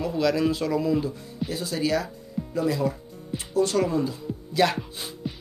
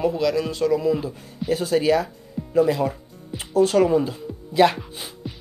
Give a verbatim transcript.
jugar en un solo mundo. Eso sería lo mejor. Un solo mundo. Ya.